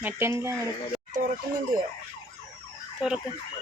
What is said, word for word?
മറ്റെന്താ തുറക്കുന്നുണ്ട് തുറക്ക